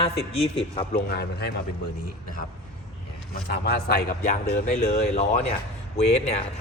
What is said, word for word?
ห้าสิบ ยี่สิบครับโรงงานมันให้มาเป็นเบอร์นี้นะครับมันสามารถใส่กับยางเดิมได้เลยล้อเนี่ยเวทเนี่ย